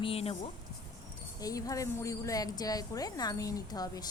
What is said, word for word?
নামিয়ে নেব। এইভাবে মুড়িগুলো এক জায়গায় করে নামিয়ে নিতে হবে।